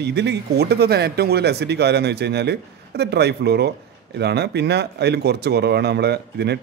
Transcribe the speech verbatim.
ഇതിൽ ഈ കൂട്ടത്തിൽ തന്നെ ഏറ്റവും കൂടുതൽ അസിഡിക് ആരാന്ന് വെച്ച് കഴിഞ്ഞാൽ അത് ട്രൈഫ്ലൂറോ ഇതാണ്. പിന്നെ അതിലും കുറച്ച് കുറവാണ് നമ്മളെ ഇതിന്